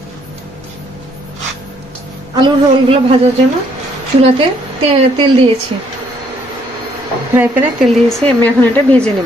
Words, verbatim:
আলুর রোলগুলো ভাজার জন্য চুলাতে তেল দিয়েছি, ফ্রাই প্যানে তেল দিয়েছি। আমি এখন এটা ভেজে নেব।